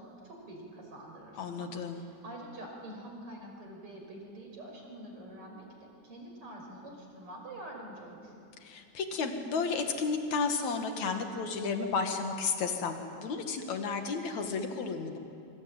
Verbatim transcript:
çok bilgi kazandırır sana. Anladım. Ayrıca ilham kaynakları ve belirleyici aşamaları öğrenmek de kendi tarzını oluşturmanda yardımcı olur. Peki, böyle etkinlikten sonra kendi projelerimi başlamak istesem, bunun için önerdiğin bir hazırlık olur mu?